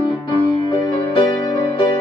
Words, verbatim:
(no speech)